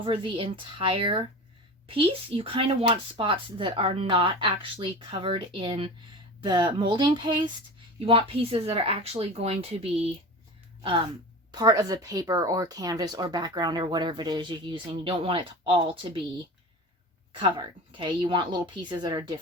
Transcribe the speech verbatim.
over the entire piece. You kind of want spots that are not actually covered in the molding paste. You want pieces that are actually going to be um, part of the paper or canvas or background or whatever it is you're using. You don't want it all to be covered, okay? You want little pieces that are different.